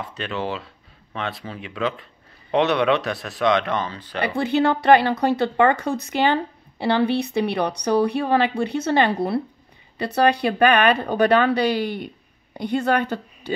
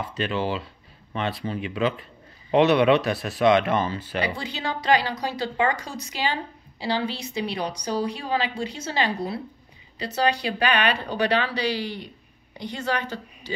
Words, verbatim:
after all, mas mun gebruk. Al de wat as sa dam so. Ek word hier opdraaien en kan tot barcode scan en dan vist de mir dat. So hier wanneer ik word hier zo aan gaan, dat zeg je bad, maar dan de hier zeg dat